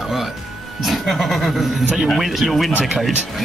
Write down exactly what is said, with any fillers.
Right. Is that your, win your winter coat?